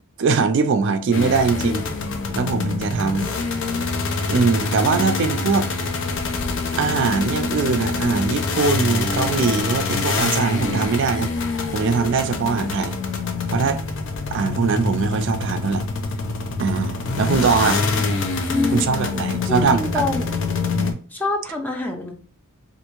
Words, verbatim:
คืออาหารที่ผมหากินไม่ได้จริงๆแล้วผมถึงจะทำอืมแต่ว่าถ้าเป็นพวกอาหารอย่างอื่นนะอาหารญี่ปุ่นเกาหลีหรือว่าเป็นพวกอาหารผมทำไม่ได้ผมจะทำได้เฉพาะอาหารไทยเพราะถ้าอาหารพวกนั้นผมไม่ค่อยชอบทานเท่าไหร่อ่าแล้วคุณตองคุณชอบแบบไหนชอบทำชอบทำอาหาร